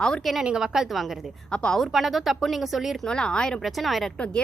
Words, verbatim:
அவருக்கு என்ன நீங்கள் வக்காலத்து வாங்குறது? அப்போ அவர் பண்ணதும் தப்புன்னு நீங்கள் சொல்லியிருக்கணும்ல. ஆயிரம் பிரச்சனை ஆயிரம் இருக்கட்டும்.